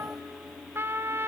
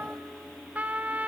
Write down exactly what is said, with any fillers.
(no speech)